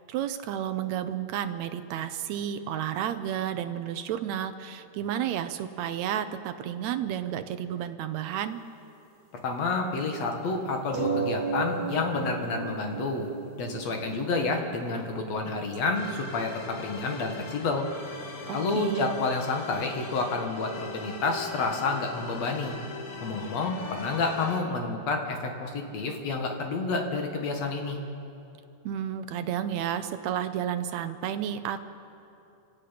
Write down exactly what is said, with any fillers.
Terus kalau menggabungkan meditasi, olahraga, dan menulis jurnal, gimana ya supaya tetap ringan dan nggak jadi beban tambahan? Pertama, pilih satu atau dua kegiatan yang benar-benar membantu. Dan sesuaikan juga ya dengan kebutuhan harian supaya tetap ringan dan fleksibel. Lalu Oke. jadwal yang santai itu akan membuat rutinitas terasa nggak membebani. Ngomong-ngomong, pernah nggak kamu menemukan efek positif yang nggak terduga dari kebiasaan ini? Hmm, kadang ya setelah jalan santai nih